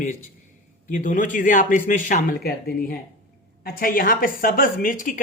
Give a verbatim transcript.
मिर्च, ये दोनों चीज़ें आपने इसमें शामिल कर देनी है। अच्छा, यहाँ पे सब्ज़ मिर्च की